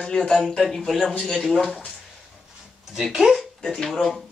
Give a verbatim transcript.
Ha salido tan tan y poner la música de Tiburón. ¿De qué? De Tiburón.